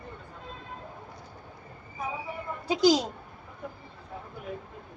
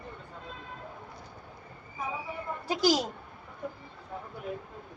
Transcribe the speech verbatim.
কি